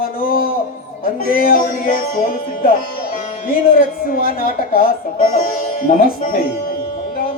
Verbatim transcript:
ಅಂದೇ ಅವನಿಗೆ ಸೋಲಿಸಿದ್ದ ನೀನು ರಚಿಸುವ ನಾಟಕ ಸಫಲ. ನಮಸ್ತೆ.